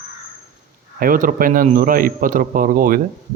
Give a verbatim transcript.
ಐವತ್ತು ರೂಪಾಯಿಂದ ನೂರ ಇಪ್ಪತ್ತು ರೂಪಾಯಿವರೆಗೂ ಹೋಗಿದೆ.